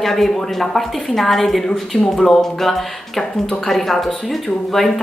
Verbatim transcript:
che avevo nella parte finale dell'ultimo vlog che appunto ho caricato su YouTube.